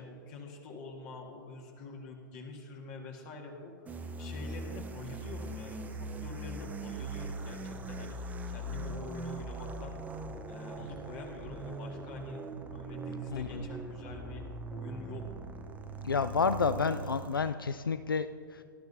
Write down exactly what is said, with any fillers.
okyanusta olma, o özgürlük, gemi sürme vesaire bu şeylerine bayılıyorum yani. Faktörlerine bayılıyorum gerçekten. Yani kendimi o oyunu oynamaktan e, alıkoyamıyorum ve başka hani böyle denizde geçen güzel bir oyun yok. Ya var da ben ben kesinlikle